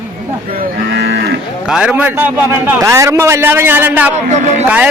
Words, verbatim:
കയറുമ്പോ കയറുമ്പോ വല്ലാതെ ഞാനുണ്ടാ